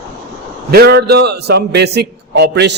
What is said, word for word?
There are the some basic operations